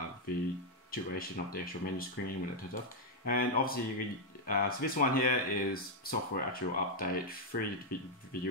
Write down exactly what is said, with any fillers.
the duration of the actual menu screen when it turns off. And obviously, we, uh, so this one here is software actual update, free video